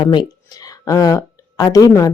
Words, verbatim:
அதே மாதிரி